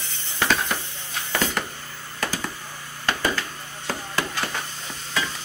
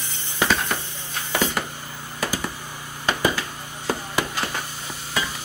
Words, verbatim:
(no speech)